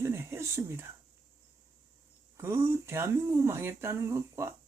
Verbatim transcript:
전에 했습니다. 그 대한민국 망했다는 것과